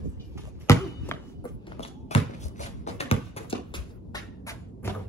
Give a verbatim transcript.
(no speech)